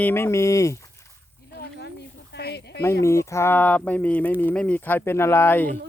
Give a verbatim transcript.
มีไม่มีไม่มีครับไม่มีไม่มีไม่มีใครเป็นอะไร